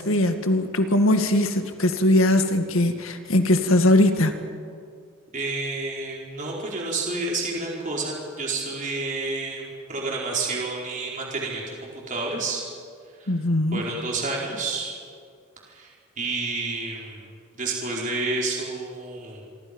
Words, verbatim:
¿Tú, tú cómo hiciste? ¿Tú qué estudiaste? ¿En qué, en qué estás ahorita? Eh, no, pues yo no estudié así gran cosa. Yo estudié programación y mantenimiento de computadores. Ujú. Fueron dos años y después de eso